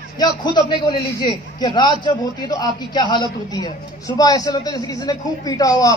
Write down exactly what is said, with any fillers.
या खुद अपने को ले लीजिए कि रात जब होती है तो आपकी क्या हालत होती है। सुबह ऐसे लगता है जैसे किसी ने खूब पीटा हुआ